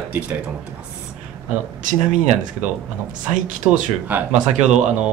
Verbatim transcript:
やっていきたいと思ってます。あのちなみになんですけど、あの才木投手、はい、まあ、先ほどあの